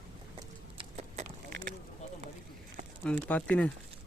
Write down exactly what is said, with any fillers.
Hmm, pati na.